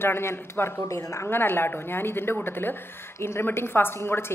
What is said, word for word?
ാണ് ഞാൻ വർക്കൗട്ട് ചെയ്യുന്നത്. അങ്ങനല്ല കേട്ടോ, ഞാൻ ഇതിൻ്റെ കൂട്ടത്തിൽ ഇൻ്റർമീഡിയറ്റ് ഫാസ്റ്റിംഗ് കൂടെ